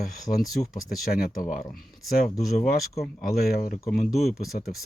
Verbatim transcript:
ланцюг постачання товару. Це дуже важко, але я рекомендую писати все